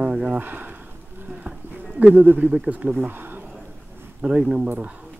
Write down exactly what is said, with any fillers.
Ganda the Free Bikers Club now. Right number.